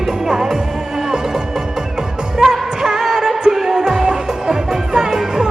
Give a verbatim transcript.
รักเธอรักที่อะไรแต่ไม่ตั้งใจ